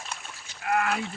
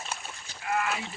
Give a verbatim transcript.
Ah,